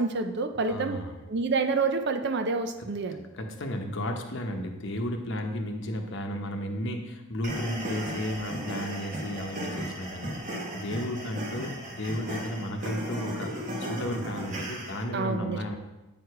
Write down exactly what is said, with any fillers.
ఆశించొద్దు. ఫలితం ఆ! నీదైన రోజు ఫలితం అదే వస్తుంది అని. ఖచ్చితంగా. ఖచ్చితంగానే. గాడ్స్ ప్లాన్ అండి. దేవుడి ప్లాన్‌కి మించిన ప్లాన్ మనం ఎన్ని బ్లూ ప్రింట్‌లేసి, మనం ప్లాన్ చేసి అవన్నీ చేసినా కానీ, దేవుడికంటూ దేవుడి దగ్గర మనకంటూ ఒక సూటబుల్ ప్లాన్ ఉంటది. దాన్ని మనం అవును. నిజం. నమ్మాలి.